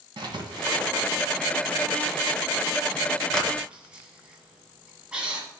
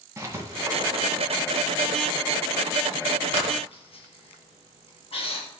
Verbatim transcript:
(no speech)